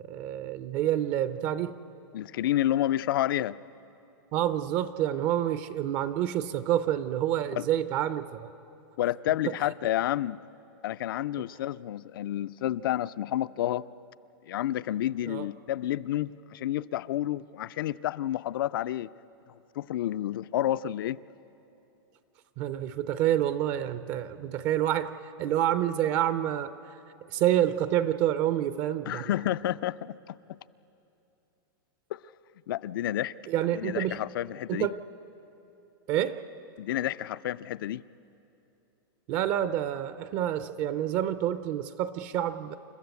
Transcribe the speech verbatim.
آه، اللي هي البتاع دي. السكرين اللي هما بيشرحوا عليها. اه بالظبط، يعني هو مش ما عندوش الثقافه اللي هو ازاي يتعامل ف... ولا التابلت حتى يا عم. انا كان عندي استاذ الاستاذ بتاعنا اسمه محمد طه يا عم، ده كان بيدي آه. الكتاب لابنه عشان يفتحه له وعشان يفتح له المحاضرات عليه. شوف الحوار واصل لايه. انا مش متخيل والله، يعني انت متخيل واحد اللي هو عامل زي اعمى سيء القطيع بتوع العمي، فاهم؟ لا الدنيا ضحك، يعني الدنيا ضحك حرفيا في الحته دي. ايه الدنيا ضحك حرفيا في الحته دي. لا لا ده احنا يعني زي ما انت قلت ان ثقافه الشعب